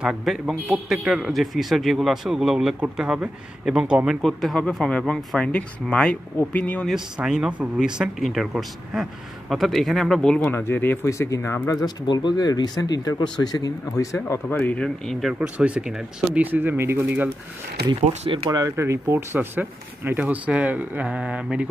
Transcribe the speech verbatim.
থাকবে এবং প্রত্যেকটার যে ফিচার যেগুলো আছে ওগুলো উল্লেখ করতে হবে এবং কমেন্ট করতে হবে ফ্রম এবং findings my opinion is sign of recent intercourse. হ্যাঁ, অর্থাৎ এখানে আমরা বলবো না যে রেপ হয়েছে কি না, আমরা জাস্ট বলবো যে রিসেন্ট ইন্টারকোর্স হয়েছে কি হয়েছে অথবা রিটার্ন ইন্টারকোর্স হয়েছে কি না। So this is a medico legal reports. এরপরে আরেকটা রিপোর্টস আছে, এটা হচ্ছে মেডিকো